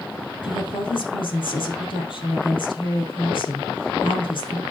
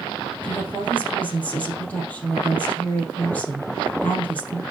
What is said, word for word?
For the Father's presence is a protection against Harriet Thompson and his three